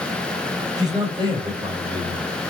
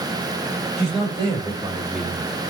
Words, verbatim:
She's not there, replied Judy.